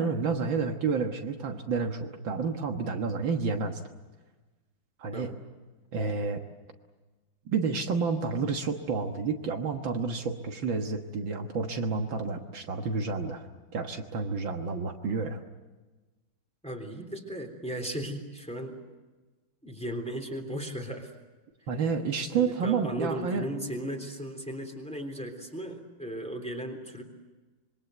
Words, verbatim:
Lazanya demek ki böyle bir şeymiş. Tamam işte denemiş olduk derdim. Tamam bir daha lazanya yemezdim. Hani ee, bir de işte mantarlı risotto al dedik. Ya mantarlı risottosu lezzetliydi. Yani porcini mantarla yapmışlardı. Güzeldi. Gerçekten güzeldi. Allah biliyor ya. Abi iyidir de ya şey şu an yemeği şimdi boş ver abi. Hani işte Ya tamam ya anladım. hani Bunun senin açısın, senin açından en güzel kısmı e, o gelen çürük